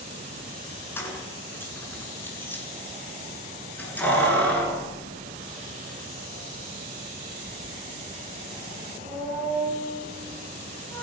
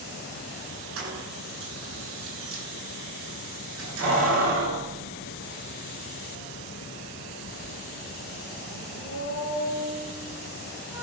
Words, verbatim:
(no speech)